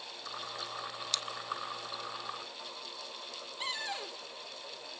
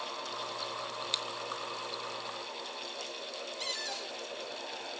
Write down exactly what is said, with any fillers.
(no speech)